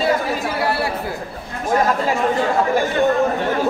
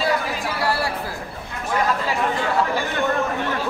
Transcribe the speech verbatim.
লাগছে